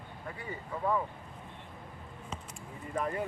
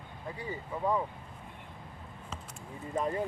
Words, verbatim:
ไปพี่เบาๆมีดีลาเยอะ